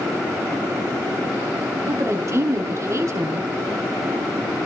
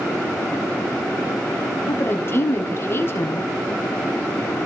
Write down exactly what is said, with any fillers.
But a demon could hate him.